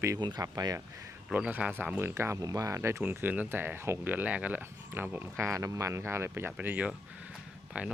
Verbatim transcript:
ปีคุณขับไปอ่ะลดราคา สามหมื่นเก้าพัน ผมว่าได้ทุนคืนตั้งแต่หกเดือนแรกกันแล้วนะผมค่าน้ำมันค่าอะไรประหยัดไปได้เยอะภายนอก